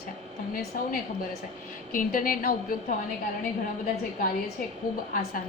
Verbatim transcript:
છે. તમને સૌને ખબર હશે કે ઇન્ટરનેટના ઉપયોગ થવાને કારણે ઘણા બધા જે કાર્ય છે ખૂબ આસાન